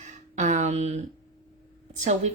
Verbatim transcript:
Um, so we